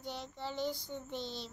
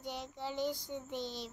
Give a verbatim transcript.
जय गणेश देव।